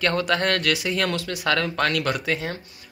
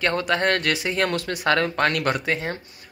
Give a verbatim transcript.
क्या होता है, जैसे ही हम उसमें सारे में पानी भरते हैं